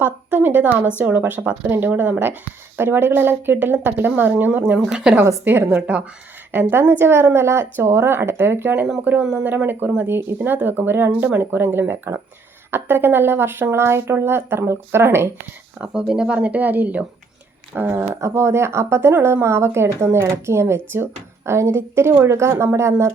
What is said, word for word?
പത്ത് മിനിറ്റ് താമസിച്ചേ ഉള്ളൂ. പക്ഷേ പത്ത് മിനിറ്റ് കൊണ്ട് നമ്മുടെ പരിപാടികളെല്ലാം കിടലും തകിലും മറിഞ്ഞു എന്ന് പറഞ്ഞാൽ നമുക്കൊരവസ്ഥയായിരുന്നു കേട്ടോ. എന്താണെന്ന് വെച്ചാൽ വേറെ ഒന്നുമല്ല, ചോറ് അടുപ്പേ വെക്കുകയാണെങ്കിൽ നമുക്കൊരു ഒന്നൊന്നര മണിക്കൂർ മതി. ഇതിനകത്ത് വെക്കുമ്പോൾ ഒരു രണ്ട് മണിക്കൂറെങ്കിലും വെക്കണം. അത്രയ്ക്ക് നല്ല വർഷങ്ങളായിട്ടുള്ള തെർമൽ കുക്കറാണേ. അപ്പോൾ പിന്നെ പറഞ്ഞിട്ട് കാര്യമില്ലല്ലോ. അപ്പോൾ അതെ അപ്പത്തിനുള്ളത് മാവൊക്കെ എടുത്തൊന്ന് ഇളക്കി ഞാൻ വെച്ചു. കഴിഞ്ഞിട്ട് ഇത്തിരി ഒഴുക നമ്മുടെ അന്ന്